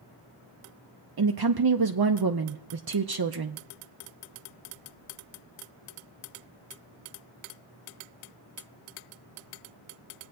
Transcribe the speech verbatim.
In the company was one woman with two children.